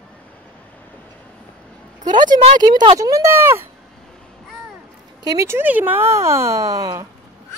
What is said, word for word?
그러지 마. 개미 다 죽는다. 개미 죽이지 마.